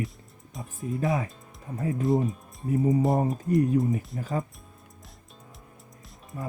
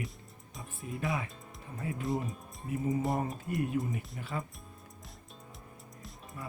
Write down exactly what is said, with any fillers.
ปรับสีได้ทำให้โดรนมีมุมมองที่ยูนิคนะครับมา